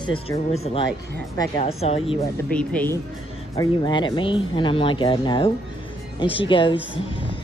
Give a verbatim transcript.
Sister was like, Becca, I saw you at the B P. Are you mad at me? And I'm like, uh, no. And she goes,